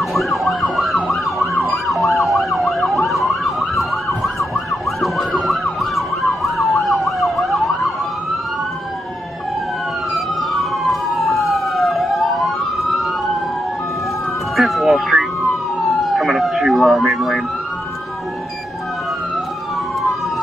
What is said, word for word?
Past Wall Street, coming up to uh, main lane.